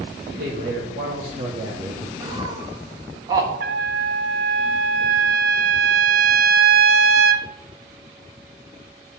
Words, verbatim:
Later, why don't we start that with? Oh!